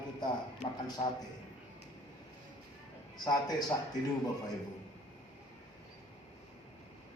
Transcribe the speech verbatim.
kita makan sate. Sate sak tilu Bapak Ibu.